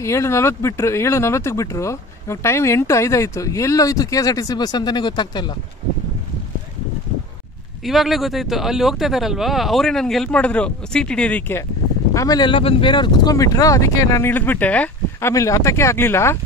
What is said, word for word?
ಏಳು ನಲ್ವತ್ತು ಬಿಟ್ರು ಏಳು ನಲ್ವತ್ತಕ್ಕೆ ಬಿಟ್ರು, ಇವಾಗ ಟೈಮ್ ಎಂಟು ಐದಾಯ್ತು. ಎಲ್ಲೋಯ್ತು K S R T C bus ಅಂತಾನೆ ಗೊತ್ತಾಗ್ತಾ ಇಲ್ಲ. ಇವಾಗಲೇ ಗೊತ್ತಾಯ್ತು, ಅಲ್ಲಿ ಹೋಗ್ತಾ ಇದಾರಲ್ವಾ ಅವರೇ ನನ್ಗೆ ಹೆಲ್ಪ್ ಮಾಡಿದ್ರು ಸೀಟ್ ಹಿಡಿಯೋದಕ್ಕೆ. ಆಮೇಲೆ ಎಲ್ಲ ಬಂದು ಬೇರೆಯವ್ರು ಕುತ್ಕೊಂಡ್ಬಿಟ್ರು, ಅದಕ್ಕೆ ನಾನು ಇಳಿದ್ಬಿಟ್ಟೆ. ಆಮೇಲೆ ಹತ್ತಕ್ಕೆ ಆಗ್ಲಿಲ್ಲ.